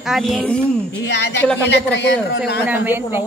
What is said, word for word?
Alguien que la cambió por afuera. Seguramente.